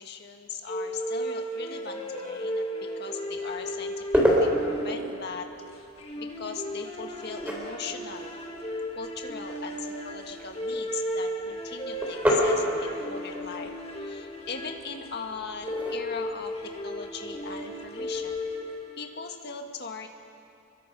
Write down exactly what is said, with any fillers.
Traditions are still re- relevant today, not because they are scientifically proven, but because they fulfill emotional, cultural, and psychological needs that continue to exist in modern life. Even in an era of technology and information, people still turn